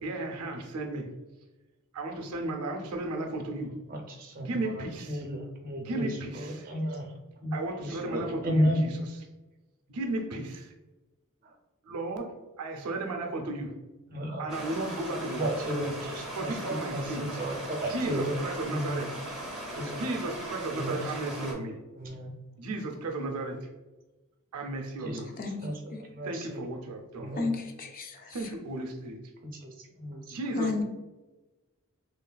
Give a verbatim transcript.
Here I am, send me. I want to send my life. I want to surrender my life unto you. Give me peace. Give me peace. I want to surrender my life unto you, Jesus. Give me peace. Lord, I surrender my life unto you. And I will not go back to God. For this is my sin. Jesus Christ of Nazareth. Jesus Christ of Nazareth, have mercy on me. Jesus Christ of Nazareth, have mercy on me. Thank you for what you have done. Thank you, Jesus. Thank you, Holy Spirit. Jesus.